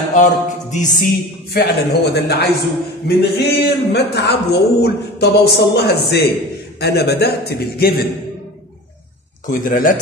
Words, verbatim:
الارك دي سي فعلا هو ده اللي عايزه، من غير ما اتعب واقول طب اوصل لها ازاي. انا بدات بالجيفن كوادريلاترال